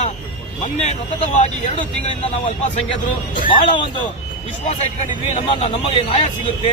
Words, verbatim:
ಮೊನ್ನೆ ಸತತವಾಗಿ ಎರಡು ತಿಂಗಳಿಂದ ನಾವು ಅಲ್ಪಸಂಖ್ಯಾತರು ಬಹಳ ಒಂದು ವಿಶ್ವಾಸ ಇಟ್ಕೊಂಡಿದ್ವಿ, ನಮ್ಮ ನಮಗೆ ನ್ಯಾಯ ಸಿಗುತ್ತೆ.